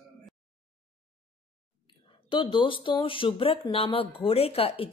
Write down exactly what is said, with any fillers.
तो दोस्तों, शुभ्रक नामक घोड़े का